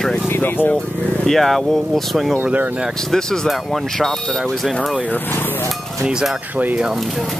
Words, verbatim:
The whole, yeah, we'll, we'll swing over there next. This is that one shop that I was in earlier, and he's actually um,